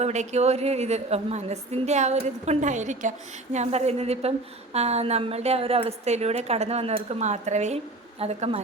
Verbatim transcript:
എവിടേക്കോ ഒരു ഇത് മനസ്സിൻ്റെ ആ ഒരു ഇത് കൊണ്ടായിരിക്കാം ഞാൻ പറയുന്നത്. ഇപ്പം നമ്മളുടെ ആ ഒരു അവസ്ഥയിലൂടെ കടന്നു വന്നവർക്ക് മാത്രമേ അതൊക്കെ